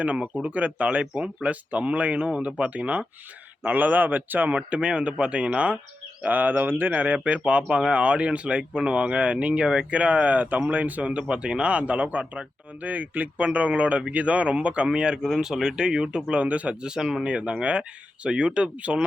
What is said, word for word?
நம்ம கொடுக்குற தலைப்பும் ப்ளஸ் தம்ப்லைனும் வந்து பார்த்திங்கன்னா நல்லதாக வச்சா மட்டுமே வந்து பார்த்திங்கன்னா அதை வந்து நிறைய பேர் பார்ப்பாங்க, ஆடியன்ஸ் லைக் பண்ணுவாங்க. நீங்கள் வைக்கிற தம்ப்லைன்ஸ் வந்து பார்த்திங்கன்னா அந்த அளவுக்கு அட்ராக்ட் வந்து கிளிக் பண்ணுறவங்களோட விகிதம் ரொம்ப கம்மியாக இருக்குதுன்னு சொல்லிட்டு யூடியூப்பில் வந்து சஜஷன் பண்ணியிருந்தாங்க. ஸோ யூடியூப் சொன்ன